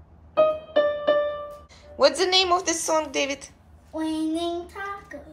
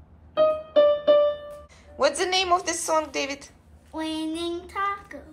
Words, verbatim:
What's the name of this song, David? Winning Taco.